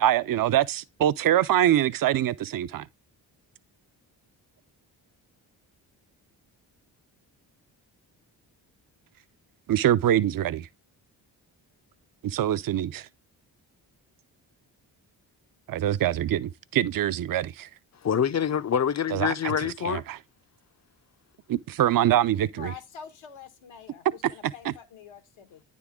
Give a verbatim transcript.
I, you know, that's both terrifying and exciting at the same time. I'm sure Braden's ready. And so is Denise. All right, those guys are getting getting Jersey ready. What are we getting? What are we getting Jersey I, I ready for? For a Mondami victory. For a socialist mayor who's going to pay for New York City.